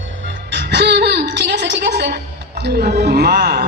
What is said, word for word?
হুম হুম ঠিক আছে ঠিক আছে মা